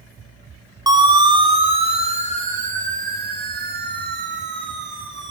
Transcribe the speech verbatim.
(no speech)